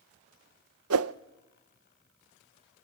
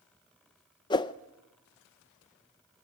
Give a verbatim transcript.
(no speech)